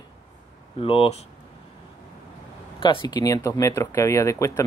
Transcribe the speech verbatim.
los casi quinientos metros que había de cuesta